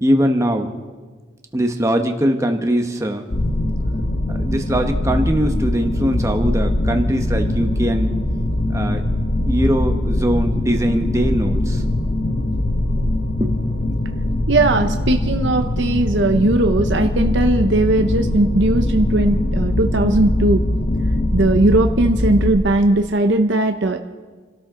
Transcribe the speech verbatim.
Even now, this logical countries, uh, uh, this logic continues to the influence how the countries like U K and uh, Eurozone design their notes. Yeah, speaking of these uh, euros, I can tell they were just introduced in twenty, uh, two thousand two. The European Central Bank decided that uh,